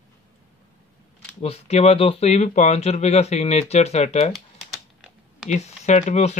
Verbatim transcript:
उसके बाद दोस्तों ये भी पाँच सौ रुपये का सिग्नेचर सेट है। इस सेट में उस